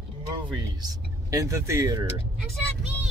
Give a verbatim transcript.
movies in the theater. Except me.